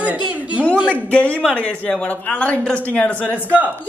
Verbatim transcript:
മൂന്ന് ഗെയിമാണ് ഗൈസ് ചെയ്യാൻ പോണത്. വളരെ ഇൻട്രസ്റ്റിംഗ് ആണ്. So let's go.